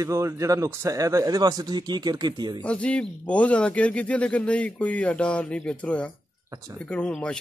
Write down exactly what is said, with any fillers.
ਜਿਹੜਾ ਨੁਕਸਾ ਇਹਦਾ ਇਹਦੇ ਵਾਸਤੇ ਤੁਸੀਂ ਕੀ ਕੇਅਰ ਕੀਤੀ ਹੈ? ਅਸੀਂ ਬਹੁਤ ਜ਼ਿਆਦਾ ਕੇਅਰ ਕੀਤੀ ਹੈ, ਲੇਕਿਨ ਨਹੀਂ ਕੋਈ ਐਡਾ ਨਹੀਂ ਬਿਹਤਰ ਹੋਇਆ। ਅੱਛਾ, ਲੇਕਿਨ ਹੁਣ